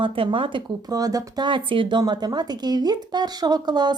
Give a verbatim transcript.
математику, про адаптацію до математики від першого класу.